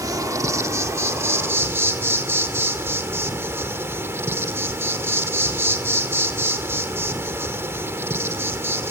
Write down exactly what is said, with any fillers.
(no speech)